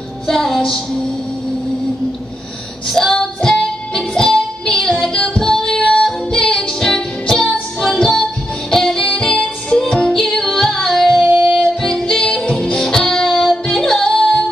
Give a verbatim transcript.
fashion. So take me, take me like a Polaroid picture. Just one look and an instant you are